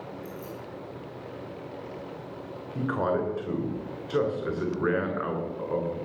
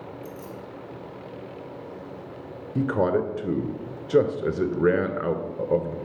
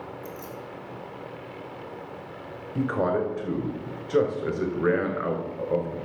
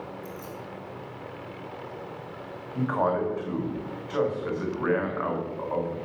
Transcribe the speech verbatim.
He caught it too, just as it ran out of